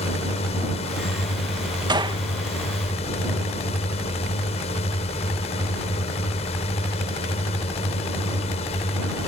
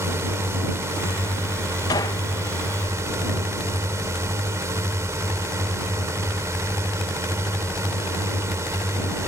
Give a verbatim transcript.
(no speech)